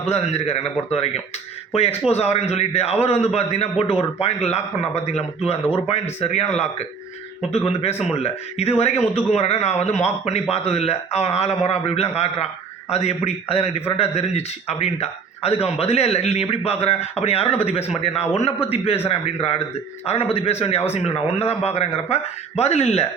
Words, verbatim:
அப்போ தான் செஞ்சிருக்காரு என்னை பொறுத்த வரைக்கும். போய் எக்ஸ்போஸ் ஆகிறேன்னு சொல்லிட்டு அவர் வந்து பார்த்தீங்கன்னா போட்டு ஒரு பாயிண்ட்டில் லாக் பண்ணா பார்த்தீங்களா முத்து, அந்த ஒரு பாயிண்ட் சரியான லாக்கு. முத்துக்கு வந்து பேச முடியல. இது வரைக்கும் முத்துக்குமரனை நான் வந்து மார்க் பண்ணி பார்த்ததில்லை. அவன் ஆலமரம் அப்படி இப்படிலாம் காட்டுறான். அது எப்படி, அது எனக்கு டிஃப்ரெண்ட்டாக தெரிஞ்சிச்சு அப்படின்ட்டா. அதுக்கு அவன் பதிலே இல்லை. இல்லை நீ எப்படி பார்க்குற, அப்போ நீ அருணை பற்றி பேச மாட்டேன், நான் ஒன்றை பற்றி பேசுகிறேன் அப்படின்ற. அடுத்து அருணை பற்றி பேச வேண்டிய அவசியம் இல்லை, நான் ஒன்றை தான் பார்க்குறேங்கிறப்ப பதில் இல்லை.